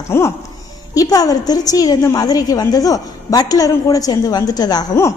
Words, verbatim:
இப்ப அவர் திருச்சியிலிருந்து மதுரைக்கு வந்ததும் பட்லரும் கூட சேர்ந்து வந்துட்டதாகவும்